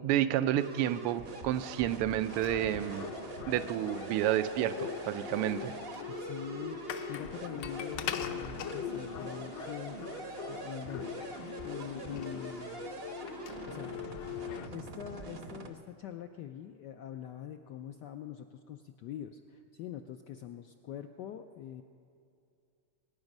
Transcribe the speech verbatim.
dedicándole tiempo conscientemente de, de tu vida despierto, básicamente. Charla que vi eh, hablaba de cómo estábamos nosotros constituidos, ¿sí? Nosotros que somos cuerpo, eh,